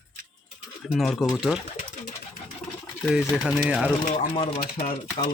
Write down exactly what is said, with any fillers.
নর কবুতর। তো এই যেখানে আরো আমার বাসার কালো